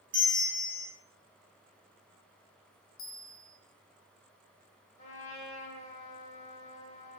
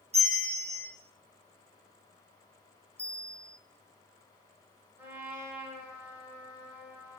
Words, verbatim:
(no speech)